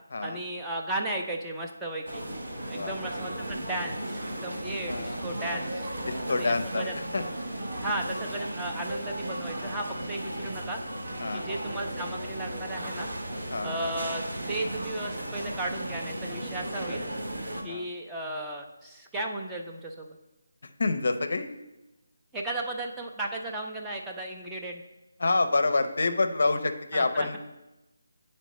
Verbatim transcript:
हां. आणि अ, गाणे ऐकायचे मस्तपैकी. एकदम असं म्हणतात ना डान्स एकदम ए डिस्को डान्स डिस्को आणि असं डान्स करत हां. हां, तसं करत अ, आनंदाने बनवायचं. हां, फक्त एक विसरू नका, की हां, जे तुम्हाला सामग्री लागणार आहे ना, हां. अ, ते तुम्ही व्यवस्थित पहिले काढून घ्या. नाहीतर विषय असा होईल, की स्कॅम होऊन जाईल तुमच्यासोबत. जसं काही? एखादा पदार्थ टाकायचा राहून गेला, एखादा इन्ग्रीडियंट. हां, बरोबर. ते पण राहू शकते, की आपण